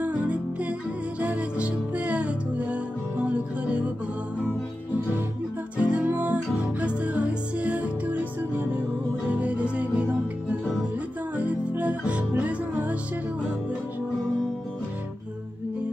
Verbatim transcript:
En été, j'avais échappé à la douleur dans le creux de vos bras. Une partie de moi restera ici avec tous les souvenirs de vous. J'avais des aiguilles dans le cœur, le temps et les fleurs me les ont arrachés jour après jour.